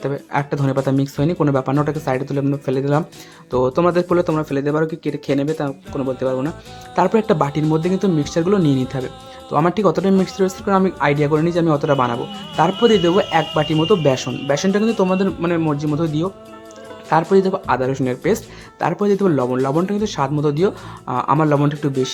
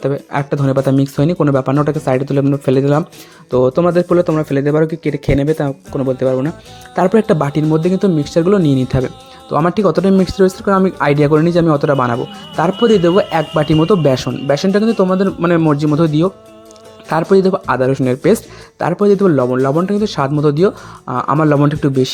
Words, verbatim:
তবে একটা ধনে পাতা মিক্স হয়নি, কোনো ব্যাপার না, ওটাকে সাইডে তুলে আমরা ফেলে দিলাম। তো তোমাদের বলে তোমরা ফেলে দিতে পারো, কি কেটে খেয়ে নেবে তা কোনো বলতে পারবো না। তারপর একটা বাটির মধ্যে কিন্তু মিক্সচারগুলো নিয়ে নিতে হবে। তো আমার ঠিক অতটাই মিক্সচার রয়েছে কারণ আমি আইডিয়া করে নিই যে আমি অতটা বানাবো। তারপর দিয়ে দেবো এক বাটি মতো বেসন, বেসনটা কিন্তু তোমাদের মানে মর্জি মতো দিও। তারপরে দিয়ে দেবো আদা রসুনের পেস্ট, তারপরে দিয়ে দেবো লবণ, লবণটা কিন্তু স্বাদ মতো দিও, আমার লবণটা একটু বেশি